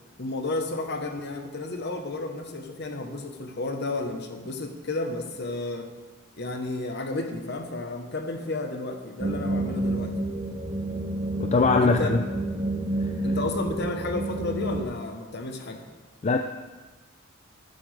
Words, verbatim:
الموضوع الصراحه عجبني. انا كنت نازل الاول بجرب نفسي اشوف يعني هتبسط في الحوار ده ولا مش هتبسط كده، بس آه، يعني عجبتني فاهم، فمكمل فيها دلوقتي، ده اللي انا بعمله دلوقتي. وطبعا انت انت اصلا بتعمل حاجه الفتره دي ولا ما بتعملش حاجه؟ لا